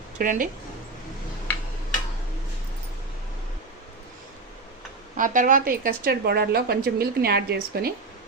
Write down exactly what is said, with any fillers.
చూడండి. ఆ తర్వాత ఈ కస్టర్డ్ పౌడర్లో కొంచెం మిల్క్ని యాడ్ చేసుకొని